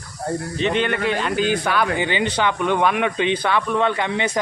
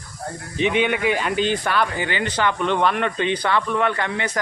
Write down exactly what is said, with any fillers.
ఇది వీళ్ళకి అంటే ఈ షాప్ రెండు షాపులు వన్ టూ ఈ షాపులు వాళ్ళకి అమ్మేసారు.